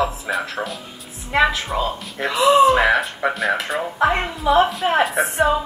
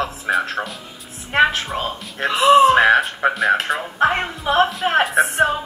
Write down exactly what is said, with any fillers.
It's natural. It's natural. It's smashed, but natural. I love that so